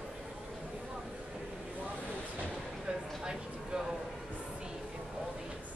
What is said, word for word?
Because I need to go see if all these